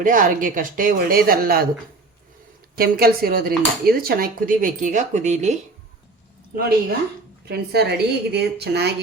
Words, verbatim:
ನೋಡಿ, ಆರೋಗ್ಯಕ್ಕಷ್ಟೇ ಒಳ್ಳೆಯದಲ್ಲ, ಅದು ಕೆಮಿಕಲ್ಸ್ ಇರೋದ್ರಿಂದ. ಇದು ಚೆನ್ನಾಗಿ ಕುದಿಬೇಕೀಗ, ಕುದೀಲಿ ನೋಡಿ. ಈಗ ಫ್ರೆಂಡ್ಸ ರೆಡಿ ಆಗಿದೆ, ಚೆನ್ನಾಗಿ